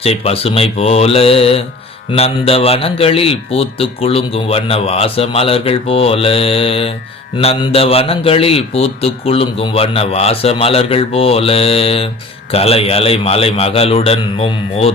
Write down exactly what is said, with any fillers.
பச்சை பசுமை போல நந்தவனங்களில் பூத்து குலுங்கும் வண்ண வாச மலர்கள் போல நந்தவனங்களில் பூத்து குலுங்கும் வண்ண வாச மலர்கள் போல கலை அலை மலை மகளுடன் மும்மோ